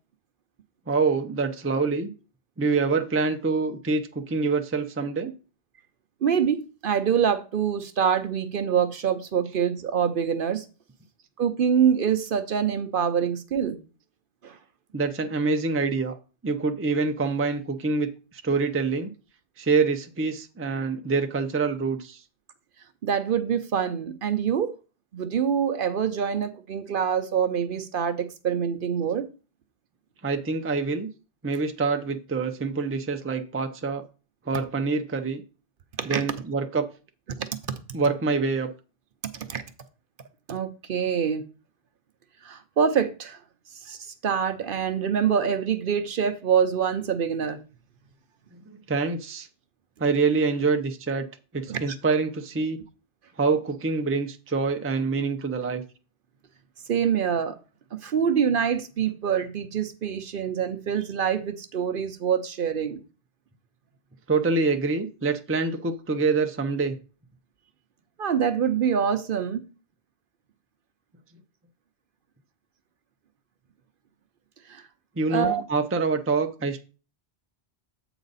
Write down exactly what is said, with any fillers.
Oh, that's lovely. Do you ever plan to teach cooking yourself someday? Maybe I do love to start weekend workshops for kids or beginners. Cooking is such an empowering skill. That's an amazing idea. You could even combine cooking with storytelling, share recipes and their cultural roots. That would be fun. And you? Would you ever join a cooking class or maybe start experimenting more? I think I will. Maybe start with uh, simple dishes like pacha or paneer curry, then work up, work my way up. Okay, perfect. Start and remember every great chef was once a beginner. Thanks. I really enjoyed this chat. It's inspiring to see how cooking brings joy and meaning to the life. Same here. Food unites people, teaches patience, and fills life with stories worth sharing. Totally agree. Let's plan to cook together someday. Ah, that would be awesome. You Uh, know, after our talk, I